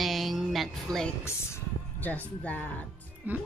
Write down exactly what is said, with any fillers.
Netflix, just that.